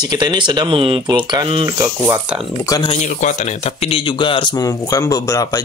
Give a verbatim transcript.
kita ini sedang mengumpulkan kekuatan, bukan hanya kekuatan ya, tapi dia juga harus mengumpulkan beberapa